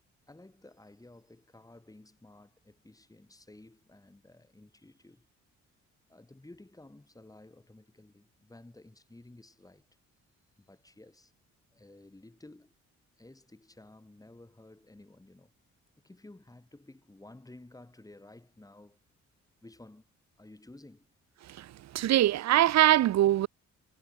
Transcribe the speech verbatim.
I like the idea of a car being smart, efficient, safe, and uh, intuitive. Uh, the beauty comes alive automatically when the engineering is right. But yes, a little aesthetic charm never hurt anyone, you know. Like if you had to pick one dream car today, right now, which one are you choosing? Today, I had go.